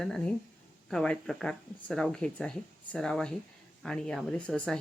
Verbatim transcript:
आणि कवायत प्रकार सराव घ्यायचा आहे सराव आहे आणि यामध्ये सहसा